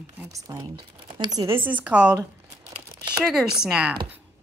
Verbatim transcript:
I explained. Let's see, this is called Sugar Snap.